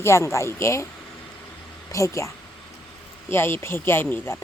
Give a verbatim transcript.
백야인가 이게? 백야. 야, 이 백야입니다.